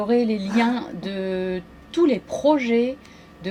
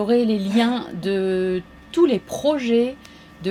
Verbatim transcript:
Vous aurez les liens de tous les projets